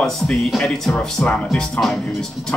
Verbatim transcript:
was the editor of Slam at this time, who was